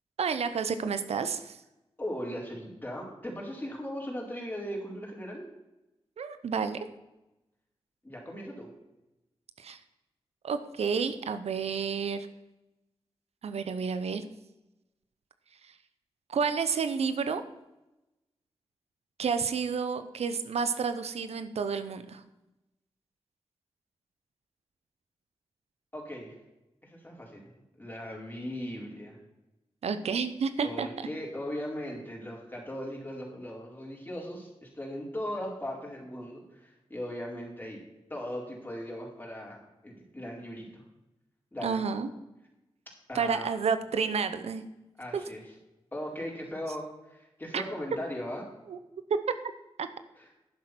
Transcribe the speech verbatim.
Hola José, ¿cómo estás? Hola, Sarita. ¿Te parece si jugamos una trivia de cultura general? Vale. Ya, comienza tú. Ok, a ver, a ver, a ver, a ver. ¿Cuál es el libro que ha sido, que es más traducido en todo el mundo? Ok, esa está fácil. La Biblia. Ok. Porque obviamente los católicos, los, los religiosos están en todas partes del mundo y obviamente hay todo tipo de idiomas para el gran librito. Dale. Ajá. Para Ah, adoctrinarte. así es. Ok, qué feo, qué feo comentario, ¿ah?